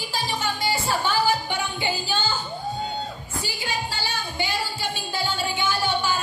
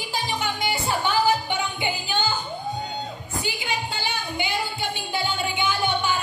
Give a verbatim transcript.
Kita nyo kami sa bawat barangay nyo. Secret na lang, meron kaming dalang regalo para